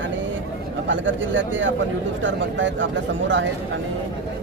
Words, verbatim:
आणि पालघर जिल्ह्याचे आपण यूट्यूब स्टार बघतायत आपल्या समोर आहेत आणि